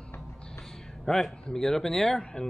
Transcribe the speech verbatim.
All right, let me get it up in the air and